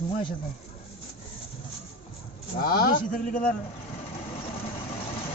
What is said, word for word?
তোমার সাথে বেশি থাকলে গেলার